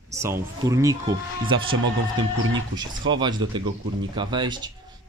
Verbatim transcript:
są w kurniku i zawsze mogą w tym kurniku się schować, do tego kurnika wejść